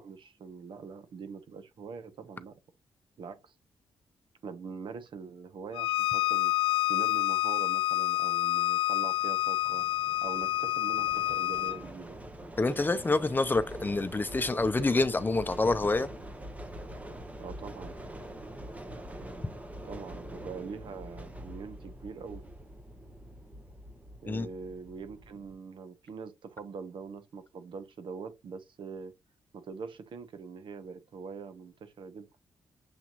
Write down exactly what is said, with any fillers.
مش لا لا دي ما تبقاش هواية طبعا، لا بالعكس. احنا بنمارس الهواية عشان خاطر ننمي مهارة مثلا، أو نطلع فيها طاقة، أو نكتسب منها طاقة إيجابية جديدة. طب انت شايف من وجهة نظرك ان البلاي ستيشن او الفيديو جيمز عموما تعتبر هواية؟ اه طبعا. طبعا بيبقى ليها كوميونتي كبير أوي. امم إيه، ويمكن في ناس تفضل ده وناس ما تفضلش دوت، بس إيه، ما تقدرش تنكر إن هي بقت هواية منتشرة جدا.